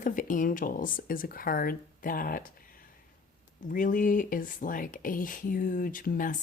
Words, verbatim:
of Angels is a card that really is like a huge message